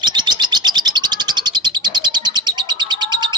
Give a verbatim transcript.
(no speech)